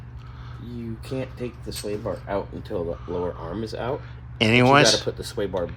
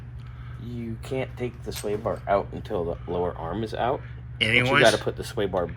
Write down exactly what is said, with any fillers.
You can't take the sway bar out until the lower arm is out. Anyways, you got to put the sway bar